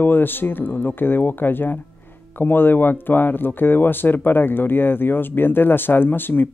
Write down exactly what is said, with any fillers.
debo decirlo, lo que debo callar, cómo debo actuar, lo que debo hacer para gloria de Dios, bien de las almas y mi